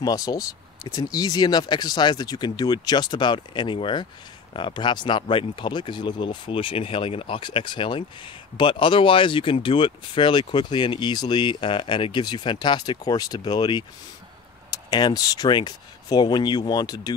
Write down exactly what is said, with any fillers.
muscles. It's an easy enough exercise that you can do it just about anywhere. Uh, perhaps not right in public because you look a little foolish inhaling and exhaling. But otherwise you can do it fairly quickly and easily, uh, and it gives you fantastic core stability and strength for when you want to do